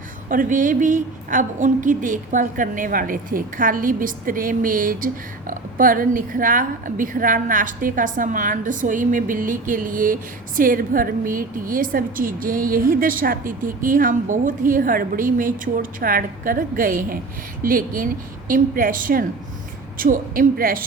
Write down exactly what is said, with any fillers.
और वे भी अब उनकी देखभाल करने वाले थे। खाली बिस्तरे, मेज पर निखरा बिखरा नाश्ते का सामान, रसोई में बिल्ली के लिए शेर भर मीट, ये सब चीज़ें यही दर्शाती थी कि हम बहुत ही हड़बड़ी में छोड़ छाड़ कर गए हैं। लेकिन इम्प्रेशन छो इम्प्रेशन